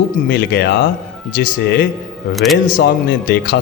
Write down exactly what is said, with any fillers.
मिल गया जिसे when song ने देखा